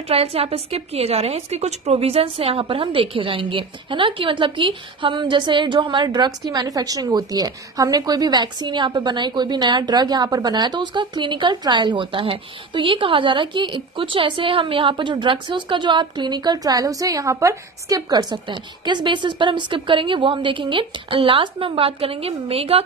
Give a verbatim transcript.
Trials यहाँ पे skip किए जा रहे हैं, इसके कुछ प्रोविजंस यहाँ पर हम देखे जाएंगे, है ना, कि मतलब कि हम जैसे जो हमारे ड्रग्स की मैन्युफैक्चरिंग होती है, हमने कोई भी वैक्सीन यहाँ पे बनाई, कोई भी नया ड्रग यहाँ पर बनाया तो उसका क्लिनिकल ट्रायल होता है। तो ये कहा जा रहा है कि कुछ ऐसे हम यहाँ पर जो ड्रग्स है उसका जो आप क्लिनिकल ट्रायल है उसे यहाँ पर स्किप कर सकते हैं। किस बेसिस पर हम स्किप करेंगे वो हम देखेंगे। लास्ट में हम बात करेंगे मेगा